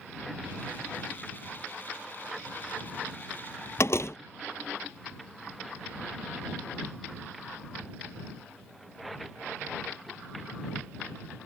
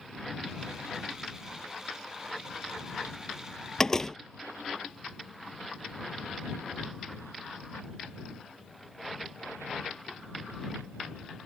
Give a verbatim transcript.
(no speech)